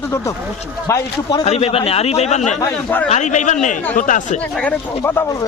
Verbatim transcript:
ভাই একটু পরে আরি ভাই বান্নে আরি ভাই বান্নে আরি ভাই বান্নে কথা আছে এখানে কথা বলবে।